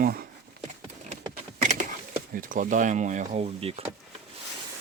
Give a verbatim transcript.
Відкладаємо його в бік.